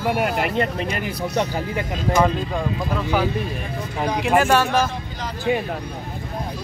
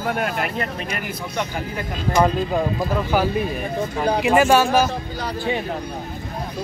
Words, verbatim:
मैंने ढाई महीने की सौदा खाली का करना खाली का मतलब खाली है कितने दान का छे दान का।